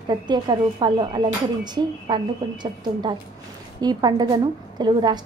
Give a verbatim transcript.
ప్రత్యేక రూపాల్లో అలంకరించి పండుగను చెప్తుంటారు. ఈ పండుగను తెలుగు రాష్ట్ర